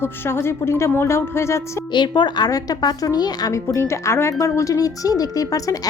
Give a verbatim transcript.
খুব সহজে পুডিংটা মোল্ড আউট হয়ে যাচ্ছে। এরপর আরও একটা পাত্র নিয়ে আমি পুডিংটা আরও একবার উল্টে নিচ্ছি। দেখতেই পাচ্ছেন